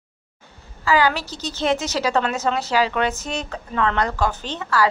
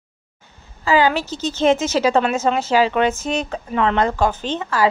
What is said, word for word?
আর আমি কি কি খেয়েছি সেটা তোমাদের সঙ্গে শেয়ার করেছি। নর্মাল কফি আর